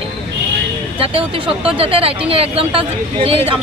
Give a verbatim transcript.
যাতে অতি সত্তর যাতে রাইটিং এক্সামটা যে